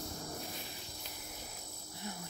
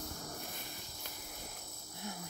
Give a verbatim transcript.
Well,